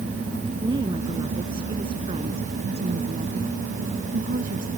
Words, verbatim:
Nee, Mathematics with his friends in English. Composers.